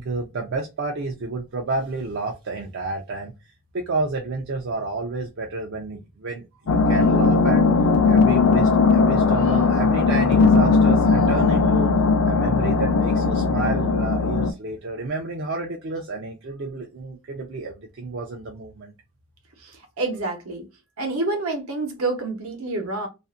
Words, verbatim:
Uh, the best part is we would probably laugh the entire time because adventures are always better when when you can laugh at every twist, every stumble, every tiny disasters and turn into a memory that makes you smile uh, years later, remembering how ridiculous and incredibly incredibly everything was in the moment. Exactly. And even when things go completely wrong,